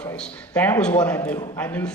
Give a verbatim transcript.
That was what I knew. I knew